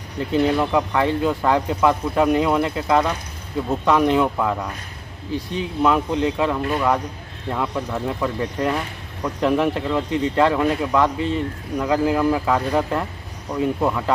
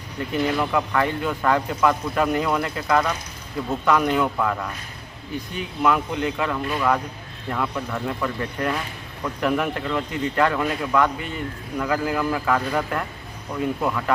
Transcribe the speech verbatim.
लेकिन इन लोगों का फाइल जो साहब के पास पुटअप नहीं होने के कारण ये भुगतान नहीं हो पा रहा है। इसी मांग को लेकर हम लोग आज यहाँ पर धरने पर बैठे हैं और चंदन चक्रवर्ती रिटायर होने के बाद भी नगर निगम में कार्यरत हैं और इनको हटा